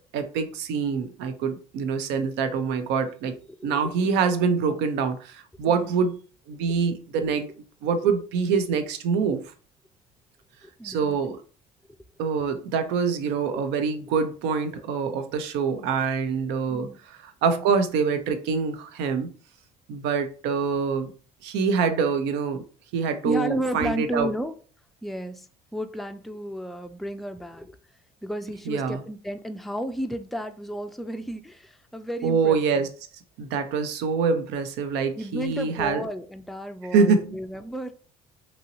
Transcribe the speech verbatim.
epic scene. I could, you know, sense that, oh my god, like now he has been broken down. What would be the next, what would be his next move? So uh, that was, you know, a very good point uh, of the show. And uh, of course they were tricking him, but uh, he had uh, you know, he had He had a to whole find plan it to, you out. know, yes, whole plan to uh, bring her back because he, she was Yeah. kept in tent, and how he did that was also very, uh, very Oh impressive. yes, that was so impressive. Like He built a he has wall, entire wall. Do you remember?